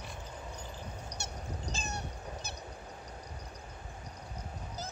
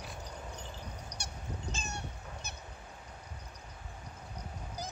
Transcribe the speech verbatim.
(no speech)